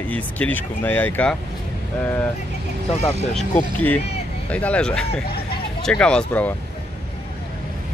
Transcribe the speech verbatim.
i z kieliszków na jajka. Są tam też kubki, no i talerze. Ciekawa sprawa.